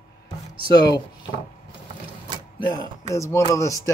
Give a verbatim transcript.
So now there's one other step